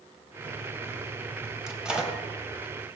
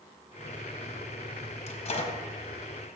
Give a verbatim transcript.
(no speech)